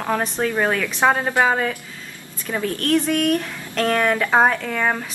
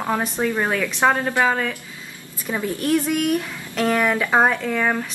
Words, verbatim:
Honestly, really excited about it. It's gonna be easy, and I am